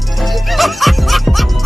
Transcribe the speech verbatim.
(no speech)